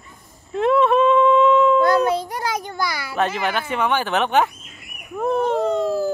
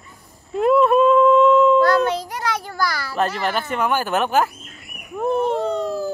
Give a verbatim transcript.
Mama ini laju banget. Laju banget sih mama, itu balap kah?